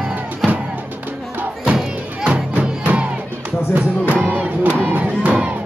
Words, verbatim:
Está se haciendo